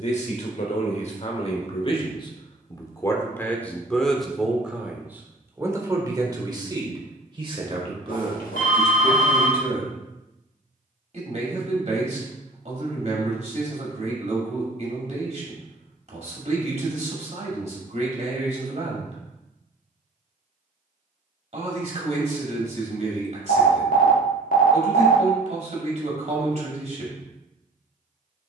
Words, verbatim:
This he took not only his family and provisions, but with quadrupeds and birds of all kinds. When the flood began to recede, he sent out a bird, which quickly returned. It may have been based on the remembrances of a great local inundation, possibly due to the subsidence of great areas of land. Are these coincidences merely accidental, or do they point possibly to a common tradition?